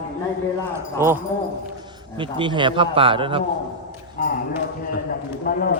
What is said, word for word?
ในเวลาสามโมงมีมีแห่ผ้าป่าด้วยครับ